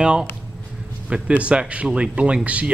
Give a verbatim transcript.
But this actually blinks yellow.